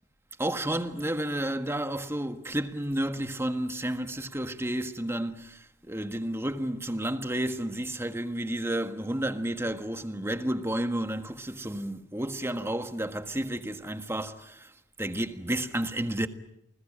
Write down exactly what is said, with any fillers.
Auch schon, ne, wenn du da auf so Klippen nördlich von San Francisco stehst und dann äh, den Rücken zum Land drehst und siehst halt irgendwie diese hundert Meter großen Redwood-Bäume und dann guckst du zum Ozean raus und der Pazifik ist einfach, der geht bis ans Ende.